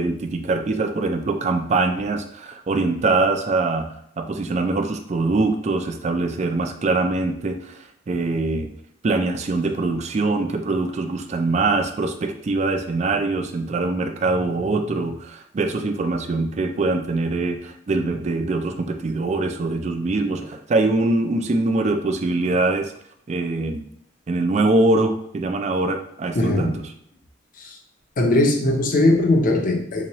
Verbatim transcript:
Identificar quizás, por ejemplo, campañas orientadas a, a posicionar mejor sus productos, establecer más claramente eh, planeación de producción, qué productos gustan más, prospectiva de escenarios, entrar a un mercado u otro, versus información que puedan tener eh, de, de, de otros competidores o de ellos mismos. O sea, hay un, un sinnúmero de posibilidades eh, en el nuevo oro que llaman ahora a estos datos. Andrés, me gustaría preguntarte,